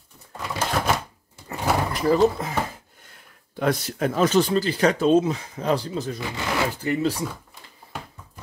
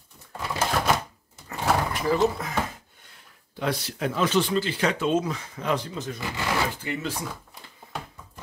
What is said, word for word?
Schnell rum. Da ist eine Anschlussmöglichkeit da oben. Ja, sieht man sie schon. Vielleicht drehen müssen.